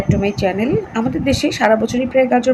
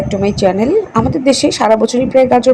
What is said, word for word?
To my channel. আমাদের দেশে সারা বছরই প্রায় গাজর